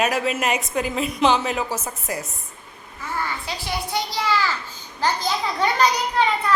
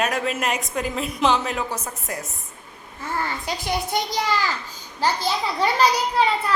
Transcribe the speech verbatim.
દાડાબેનના એક્સપેરિમેન્ટમાં અમે લોકો સક્સેસ. હા સક્સેસ થઈ ગયા. બાકી આખા ઘરમાં દેખાડા હતા.